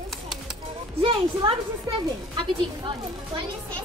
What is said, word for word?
Gente, logo de escrever. Rapidinho, olha. Com licença.